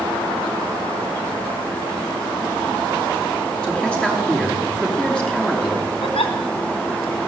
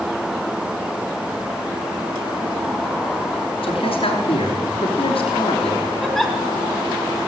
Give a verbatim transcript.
So that's out here. The first time.